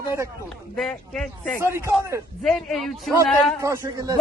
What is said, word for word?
Ve che c'è zero e ucciuna